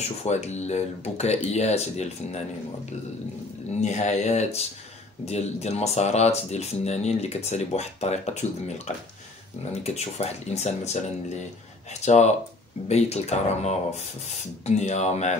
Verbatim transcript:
نشوفوا هاد البكائيات ديال الفنانين وهاد النهايات ديال ديال المسارات ديال الفنانين اللي كتسالي بواحد الطريقه تذمي القلب. يعني كتشوف واحد الانسان مثلا اللي حتى بيت الكرامه في الدنيا ما